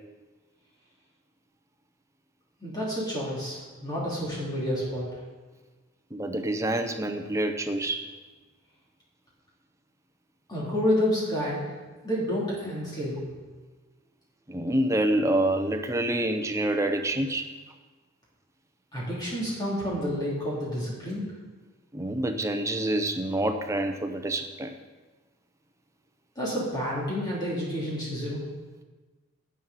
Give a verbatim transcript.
That's a choice, not a social media spot. But the designs manipulate choice. Algorithms guide, they don't enslave. Mm, they'll uh, literally engineered addictions. Addictions come from the lack of the discipline. Mm, but Gen Z is not trained for the discipline. That's a parenting and the education system.